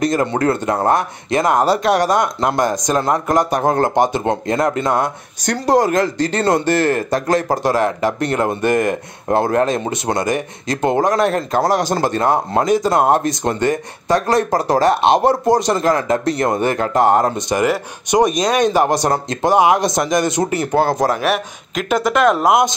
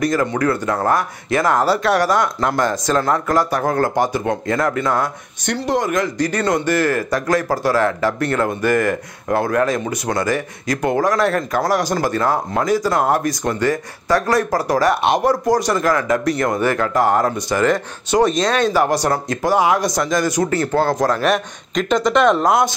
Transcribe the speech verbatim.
அப்படிங்கிற முடிவு எடுத்துட்டாங்களாம். ஏன்னா அதற்காக தான் நம்ம சில நாட்களாக தகவல்களை பார்த்துருப்போம். ஏன்னா அப்படின்னா சிம்பு அவர்கள் திடீர்னு வந்து தக்லை படத்தோட டப்பிங்கில் வந்து அவர் வேலையை முடிச்சு போனார். இப்போ உலகநாயகன் கமலஹாசன் பார்த்தீங்கன்னா மணிரத்னம் ஆஃபீஸ்க்கு வந்து தக்லை படத்தோட அவர் போர்ஷனுக்கான டப்பிங்கை வந்து கரெக்டாக ஆரம்பிச்சிட்டாரு. ஸோ ஏன் இந்த அவசரம்? இப்போ தான் ஆகஸ்ட் அஞ்சாம் தேதி ஷூட்டிங் போக போகிறாங்க. கிட்டத்தட்ட லாஸ்ட்